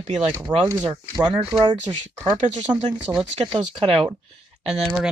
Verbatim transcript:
be like rugs or runner rugs or carpets or something. So let's get those cut out, and then we're gonna